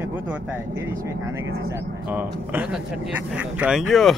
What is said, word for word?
बहुत होता है, फिर इसमें खाने के साथ में बहुत अच्छा टेस्ट होता है। Thank you.